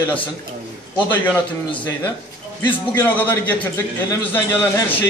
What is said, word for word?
eylesin. O da yönetimimizdeydi. Biz bugüne kadar getirdik. Elimizden gelen her şeyi